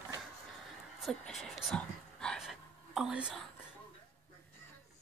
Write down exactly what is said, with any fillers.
It's like my favorite song out of all my songs.